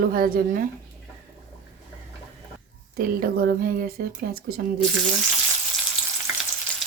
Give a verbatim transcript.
আলু ভাজার জন্য তেলটা গরম হয়ে গেছে, পেঁয়াজ কুচানো দিয়ে দেবো।